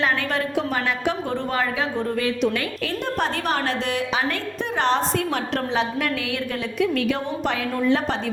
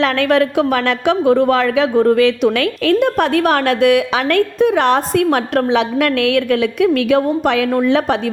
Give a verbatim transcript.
அனைவருக்கும் வணக்கம். குருவாழ்க, குருவே துணை. இந்த பதிவானது அனைத்து ராசி மற்றும் லக்ன நேயர்களுக்கு மிகவும் பயனுள்ள பதிவு.